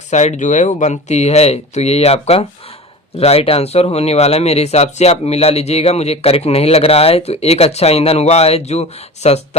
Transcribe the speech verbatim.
Side जो है वो बनती है। तो यही आपका राइट आंसर होने वाला है। मेरे हिसाब से आप मिला लीजिएगा, मुझे करेक्ट नहीं लग रहा है। तो एक अच्छा ईंधन हुआ है जो सस्ता